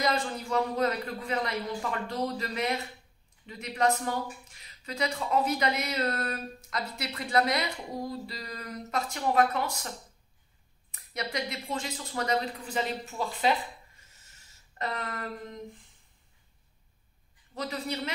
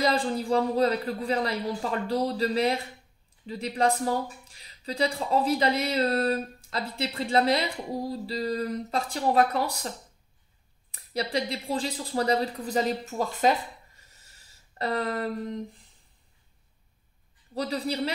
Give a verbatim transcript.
Au niveau amoureux avec le gouvernail, on parle d'eau, de mer, de déplacement, peut-être envie d'aller euh, habiter près de la mer ou de partir en vacances. Il y a peut-être des projets sur ce mois d'avril que vous allez pouvoir faire. Euh, redevenir mère.